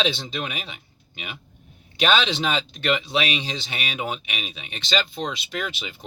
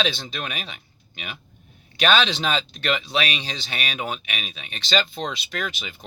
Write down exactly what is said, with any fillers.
isn't doing anything, you know. God is not go, laying his hand on anything, except for spiritually, of course.